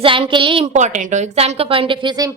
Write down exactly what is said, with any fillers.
exam के लिए important हो, एग्जाम का पॉइंट ऑफ व्यू से